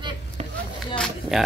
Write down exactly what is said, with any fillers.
Yan.